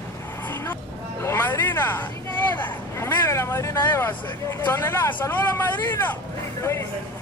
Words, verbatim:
Si no... Madrina. Madrina Eva. Mire la madrina Eva. Tonelada, saluda a la madrina.